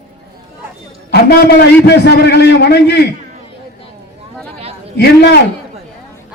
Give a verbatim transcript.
Annamalai IPS அவர்களையும் வணங்கி என்னால்